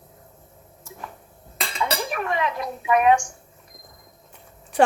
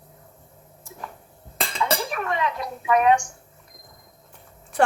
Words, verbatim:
Ano yung wala dyan, Kayas?